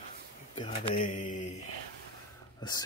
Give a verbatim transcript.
Got a, let's